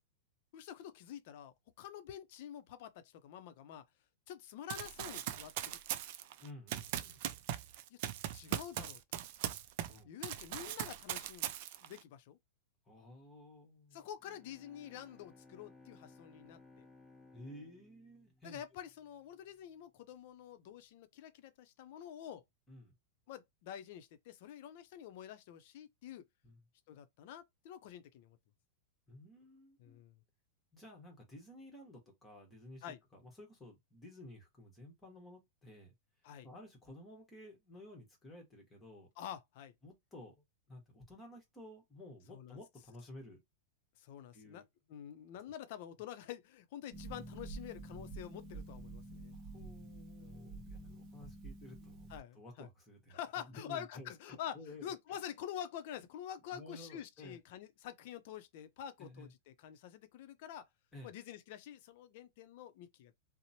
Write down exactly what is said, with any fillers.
ふしたふと気づいたら、他のベンチにもパパたちとかママがまあちょっとつまらなそうに座ってる。うん。いや違うだろうと。遊園地ってみんなが楽しむべき場所。そこからディズニーランドを作ろうっていう発想になって、えー、だからやっぱりそのウォルト・ディズニーも子供の童心のキラキラとしたものを、うん、まあ大事にしてて、それをいろんな人に思い出してほしいっていう人だったなっていうのは個人的に思ってます。うんうん、じゃあなんかディズニーランドとかディズニーシーとか、はい、まあ、それこそディズニー含む全般のものって、はい、まあ、ある種子供向けのように作られてるけど、あ、はい、もっとなんて大人の人ももっともっと楽しめる。そうなんです。な、うん、なんなら多分大人が本当に一番楽しめる可能性を持ってるとは思いますね。ほう、いやなんかお話聞いてると、はい、ワクワクするっていう。あ、よかった。あ、まさにこのワクワクなんです。このワクワクを終始感じ、作品を通してパークを通じて感じさせてくれるから、ええ、まあ、ディズニー好きだし、その原点のミッキーが